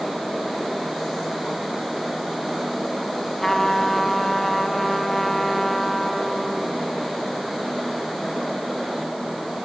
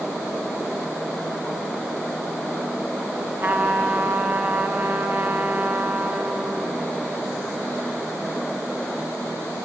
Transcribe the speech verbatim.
(no speech)